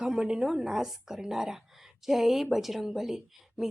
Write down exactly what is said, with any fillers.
ઘમંડનો નાશ કરનારા. જય બજરંગબલી.